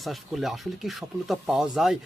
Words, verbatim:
চাষ করলে আসলে কি সফলতা পাওয়া যায়?